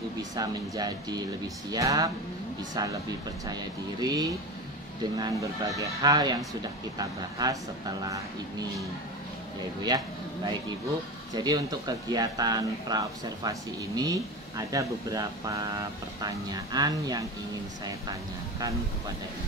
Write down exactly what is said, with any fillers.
bisa menjadi lebih siap, bisa lebih percaya diri dengan berbagai hal yang sudah kita bahas setelah ini, ya Ibu ya. Baik Ibu, jadi untuk kegiatan praobservasi ini ada beberapa pertanyaan yang ingin saya tanyakan kepada Ibu.